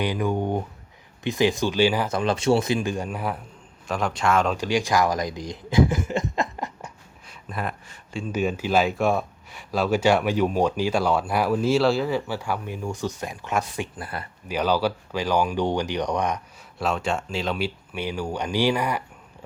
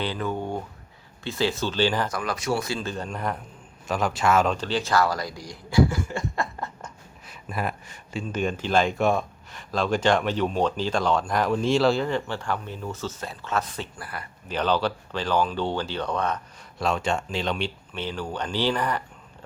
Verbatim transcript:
เมนูพิเศษสุดเลยนะฮะสำหรับช่วงสิ้นเดือนนะฮะสำหรับชาวเราจะเรียกชาวอะไรดี นะฮะสิ้นเดือนทีไรก็เราก็จะมาอยู่โหมดนี้ตลอดนะฮะวันนี้เราก็จะมาทำเมนูสุดแสนคลาสสิกนะฮะเดี๋ยวเราก็ไปลองดูกันดีกว่าว่าเราจะเนรมิตเมนูอันนี้นะฮะ